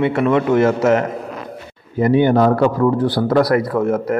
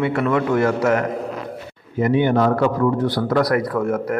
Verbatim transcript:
में कन्वर्ट हो जाता है, यानी अनार का फ्रूट जो संतरा साइज का हो जाता है।